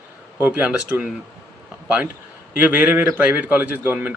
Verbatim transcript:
Hope you understood point. ఇక వేరే వేరే ప్రైవేట్ కాలేజెస్, గవర్నమెంట్